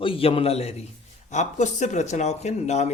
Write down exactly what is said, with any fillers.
और यमुना लहरी। आपको सिर्फ रचनाओं के नाम